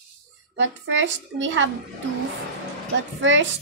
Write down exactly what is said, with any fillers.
But first we have to but first